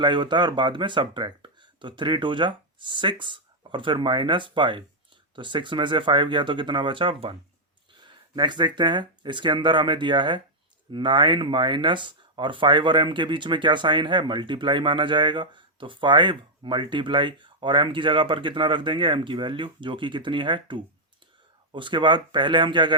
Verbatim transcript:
Multiply होता है और बाद में सब्ट्रैक्ट। तो थ्री टू जा सिक्स और फिर माइनस फाइव, तो सिक्स में से फाइव गया तो कितना बचा वन। नेक्स्ट देखते हैं, इसके अंदर हमें दिया है नाइन माइनस और फाइव और m के बीच में क्या साइन है, मल्टीप्लाई माना जाएगा। तो फाइव मल्टीप्लाई और m की जगह पर कितना रख देंगे, m की वैल्यू जो कि कितनी है टू। उसके बाद पहले हम क्या करें,